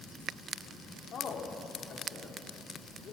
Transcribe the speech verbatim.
Oh.